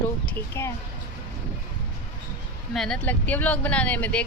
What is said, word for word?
तो ठीक है, मेहनत लगती है व्लॉग बनाने में। देख